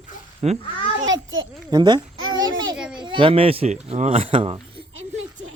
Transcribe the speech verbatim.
എന്താ രമേശ് ആ